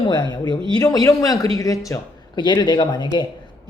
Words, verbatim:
모양이야. 우리 이런, 이런 모양 그리기로 했죠. 그 얘를 내가 만약에